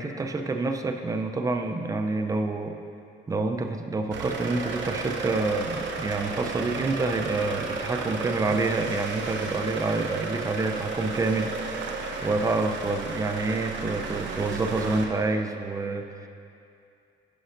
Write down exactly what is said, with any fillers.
تفتح شركة بنفسك، لأنه طبعًا يعني لو لو أنت فت لو فكّرت إن أنت تفتح شركة يعني خاصة بيك أنت، هيبقى التحكُّم كامل عليها، يعني أنت هتبقى ليك ع ليك عليها تحكُّم كامل، وهتعرف توز يعني إيه ت ت توظّفها زي ما أنت عايز و